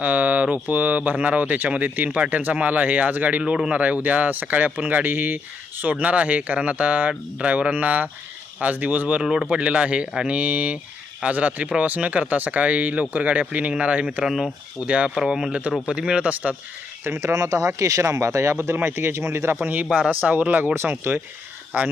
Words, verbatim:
रोपं भरणार आहोत. त्याच्यामध्ये तीन पार्ट्यांचा माल आहे. आज गाडी लोड होणार आहे. उद्या सकाळी आपण गाडी ही सोडणार आहे, कारण आता ड्रायव्हरांना आज दिवसभर लोड पडलेला आहे आणि आज रात्री प्रवास न करता सकाळी लवकर गाडी आपली निघणार आहे मित्रांनो. उद्या परवा म्हटलं तर रोपं ती मिळत असतात. तर मित्रांनो आता हा केशर आंबा, आता याबद्दल माहिती घ्यायची म्हटली तर आपण ही बारा सहावर लागवड सांगतोय.